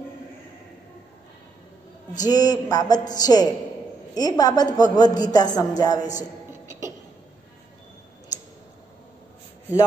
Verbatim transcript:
જે બાબત છે એ બાબત ભગવદ્ ગીતા સમજાવે છે.